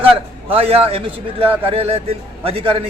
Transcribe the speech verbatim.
हा या M S C बीतल्या कार्यालयातील अधिकाऱ्यांनी